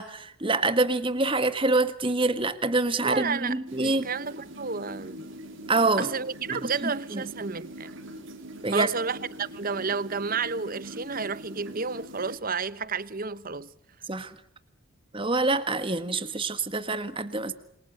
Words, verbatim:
لا ده بيجيب لي حاجات حلوة كتير، لا ده مش لا عارف لا لا، بيجيب ايه. الكلام ده كله آم، اه. اصل بيجيبها بجد ما فيش اسهل منها يعني. خلاص هو بجد. الواحد لو جم- لو جمع له قرشين هيروح يجيب بيهم وخلاص، وهيضحك عليكي بيهم وخلاص. صح. هو لا يعني شوف الشخص ده فعلا قدم